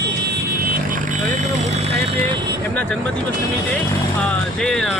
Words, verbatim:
નરેન્દ્ર મોદી સાહેબે એમના જન્મદિવસ નિમિત્તે જે